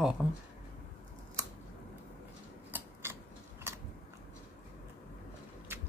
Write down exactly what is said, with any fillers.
Oh.